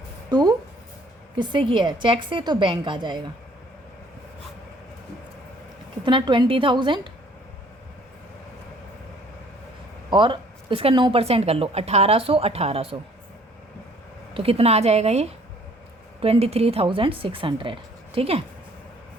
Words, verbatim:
To किससे किया है, चेक से, तो बैंक आ जाएगा। कितना, ट्वेंटी थाउजेंड, और इसका नौ परसेंट कर लो, अठारह सौ अठारह सौ, तो कितना आ जाएगा ये, twenty three thousand six hundred. ठीक है,